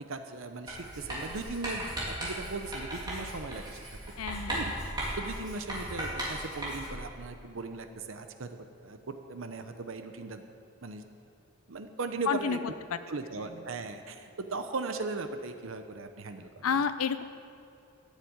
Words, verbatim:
কাজ মানে শিখতেছেন না দুই তিন মাস আপনি যেটা বলছেন দুই তিন মাস সময় লাগে হ্যাঁ তো দুই তিন মাসের মধ্যে কাছে পনেরো দিন পরে আপনার একটু বোরিং লাগতেছে আজকে হয়তো করতে মানে হয়তো বা এই রুটিনটা মানে মানে কন্টিনিউ কন্টিনিউ করতে পারছি চলে যাওয়ার হ্যাঁ তো তখন আসলে ব্যাপারটা কিভাবে করে আপনি হ্যান্ডেল করেন? আ এরকম